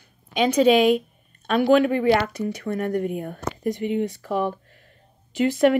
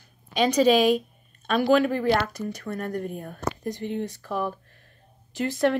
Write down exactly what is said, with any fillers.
and today I'm going to be reacting to another video. This video is called Juice seventeen